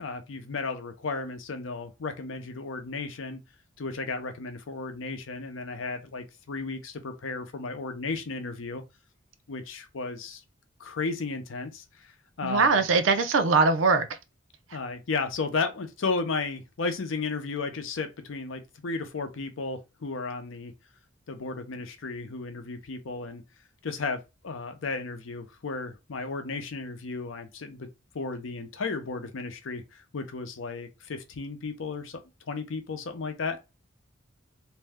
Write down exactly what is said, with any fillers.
Uh, if you've met all the requirements, then they'll recommend you to ordination, to which I got recommended for ordination. And then I had like three weeks to prepare for my ordination interview, which was crazy intense. Wow, Um, that's a, that is a lot of work. uh, yeah, so that was- so in my licensing interview, I just sit between like three to four people who are on the the board of ministry who interview people, and just have uh, that interview. Where my ordination interview, I'm sitting before the entire board of ministry, which was like fifteen people or so, twenty people, something like that.